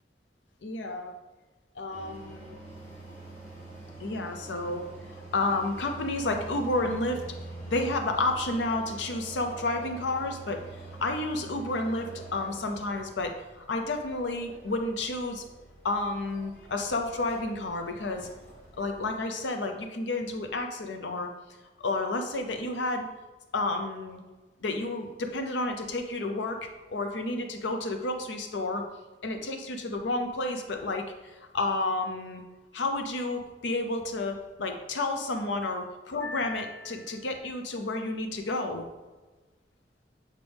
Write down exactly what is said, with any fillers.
Yeah. Um, Yeah, so um, companies like Uber and Lyft, they have the option now to choose self-driving cars, but I use Uber and Lyft um, sometimes, but I definitely wouldn't choose um, a self-driving car because, like like I said, like you can get into an accident, or or let's say that you had um, that you depended on it to take you to work, or if you needed to go to the grocery store and it takes you to the wrong place, but like um, how would you be able to like tell someone or program it to, to get you to where you need to go?